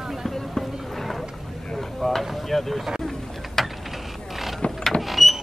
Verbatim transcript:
Yeah, there's.